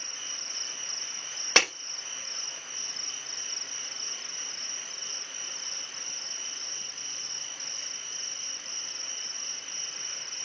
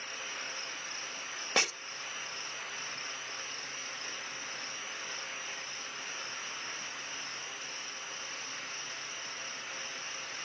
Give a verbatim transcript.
(no speech)